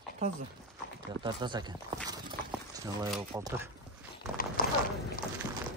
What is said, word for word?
Toza. Yo'qlar toza ekan. Navoiy qoltir.